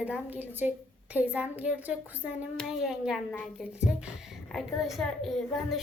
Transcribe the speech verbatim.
Dedem gelecek, teyzem gelecek, kuzenim ve yengemler gelecek. Arkadaşlar ben de